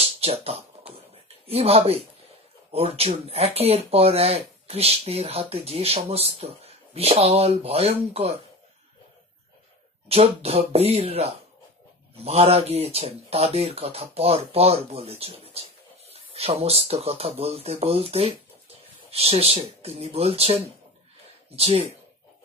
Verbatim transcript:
যা তাপ করবেন। এইভাবে অর্জুন একের পর এক কৃষ্ণের হাতে যে সমস্ত বিশাল ভয়ঙ্কর যোদ্ধ বীররা মারা গিয়েছেন তাদের কথা পর পর বলে চলেছে। সমস্ত কথা বলতে বলতে শেষে তিনি বলছেন যে